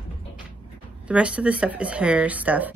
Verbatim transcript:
The rest of the stuff is hair stuff.